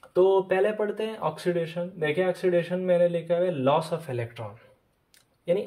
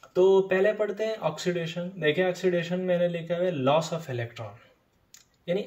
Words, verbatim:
तो पहले पढ़ते हैं ऑक्सीडेशन। देखिए ऑक्सीडेशन मैंने लिखा है लॉस ऑफ इलेक्ट्रॉन, यानी